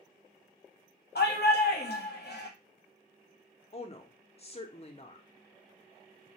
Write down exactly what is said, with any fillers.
Are you ready? Oh no, certainly not.